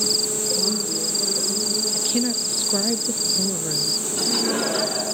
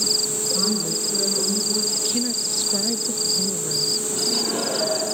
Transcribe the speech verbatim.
I cannot describe the horror.